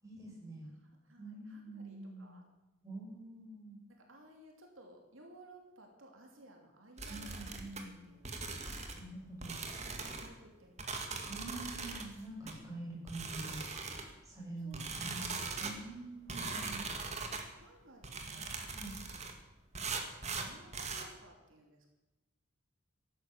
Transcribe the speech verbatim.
いいですね。はい、ハンガリーとか、おー。なんかああいうちょっとヨーロッパとアジアのああいうのがなるほど。作ってる。ああ、なんか使える感じがされるんそうですね。ね。ハンガリーって、うん。ヨーロッパっていうんですか？